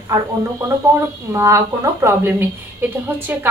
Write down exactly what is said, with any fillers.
আর অন্য কোনো কোনো প্রবলেম নেই। এটা হচ্ছে